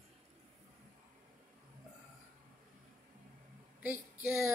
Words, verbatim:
cái, cái